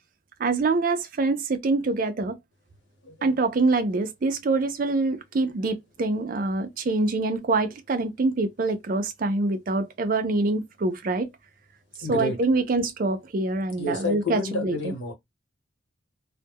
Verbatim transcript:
As long as friends sitting together and talking like this, these stories will keep deep thing, uh, changing and quietly connecting people across time without ever needing proof, right? So I Great. think we can stop here and uh, Yes, I we'll catch couldn't up agree later. more.